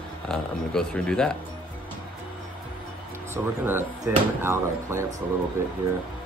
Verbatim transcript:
uh, I'm gonna go through and do that. So we're gonna thin out our plants a little bit here.